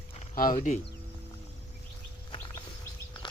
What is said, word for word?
Howdy.